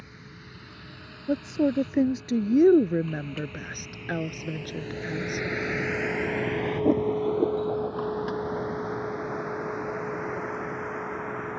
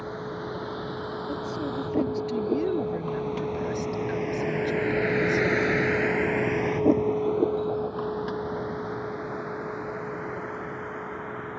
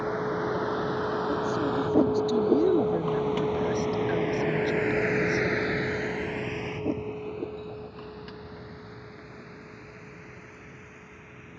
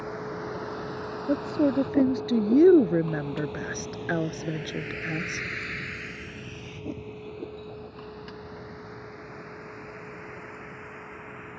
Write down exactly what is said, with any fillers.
What sort of things do you remember best? Alice ventured to ask.